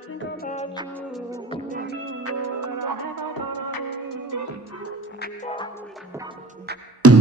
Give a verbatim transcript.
Think about you, you know that I have